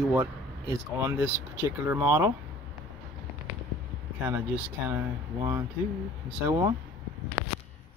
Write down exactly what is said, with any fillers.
what is on this particular model. Kind of just kind of one, two, and so on.